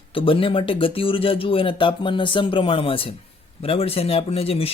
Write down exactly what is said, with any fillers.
તો બંને માટે ગતિ ઉર્જા જુઓ એના તાપમાનના સમપ્રમાણમાં છે, બરાબર છે. અને આપણને જે